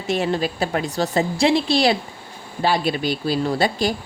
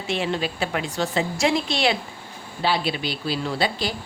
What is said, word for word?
ವ್ಯಕ್ತಪಡಿಸುವ ಸಜ್ಜನಿಕೆಯದಾಗಿರಬೇಕು ಎನ್ನುವುದಕ್ಕೆ